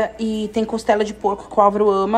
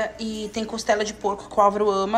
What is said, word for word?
E tem costela de porco que o Álvaro ama.